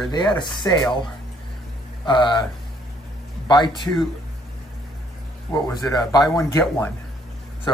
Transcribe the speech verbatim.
They had a sale, uh, buy two, what was it, uh, buy one, get one.